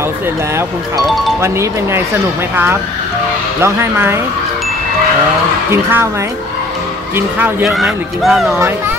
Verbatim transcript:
เอาเสร็จแล้วคุณเขาวันนี้เป็นไงสนุกไหมครับร้องไห้ไหมกินข้าวไหมกินข้าวเยอะไหมหรือกินข้าวน้อย